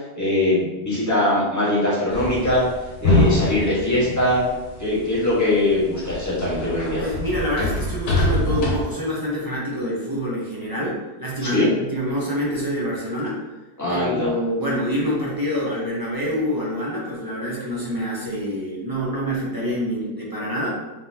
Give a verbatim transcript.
eh, visita más bien gastronómica, eh, salir de fiesta? ¿Qué, qué es lo que buscas exactamente hoy en día? Mira, la verdad es que estoy buscando de todo un poco. Soy bastante fanático del fútbol en general. Lastimosamente, ¿sí? Soy de Barcelona. Ah, pero, bueno, irme a un partido al Bernabéu o al Wanda, pues la verdad es que no se me hace, no, no me afectaría en mi, de para nada.